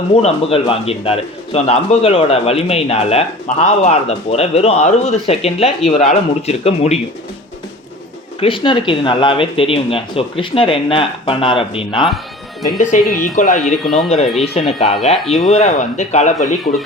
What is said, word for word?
மூணு அம்புகள் வாங்கியிருந்தார். ஸோ அந்த அம்புகளோட வலிமையினால் மகாபாரத போரை வெறும் அறுபது செகண்டில் இவரால் முடிச்சிருக்க முடியும். கிருஷ்ணருக்கு இது நல்லாவே தெரியுங்க. ஸோ கிருஷ்ணர் என்ன பண்ணார் அப்படின்னா, ரெண்டு சைடும் ஈக்குவலாக இருக்கணுங்கிற ரீசனுக்காக இவரை வந்து களபலி கொடுக்க